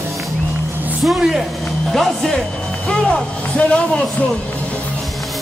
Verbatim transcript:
Suriye, Gazze, Irak selam olsun.